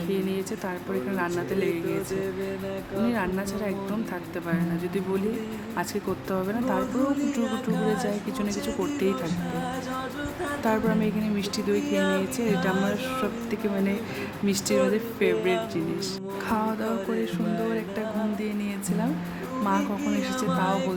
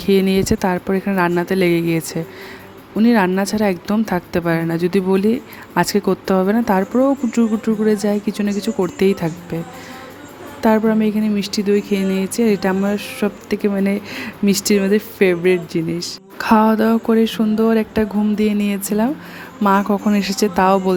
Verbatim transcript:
খেয়ে নিয়েছে, তারপর এখানে রান্নাতে লেগে গিয়েছে। উনি রান্না ছাড়া একদম থাকতে পারে না, যদি বলি আজকে করতে হবে না তারপরেও কুটুর কুটুর করে যায়, কিছু না কিছু করতেই থাকবে। তারপর আমি এখানে মিষ্টি দই খেয়ে নিয়েছি, এটা আমার সব থেকে মানে মিষ্টির মধ্যে ফেভারিট জিনিস। খাওয়া দাওয়া করে সুন্দর একটা ঘুম দিয়ে নিয়েছিলাম। মা কখন এসেছে তাও বল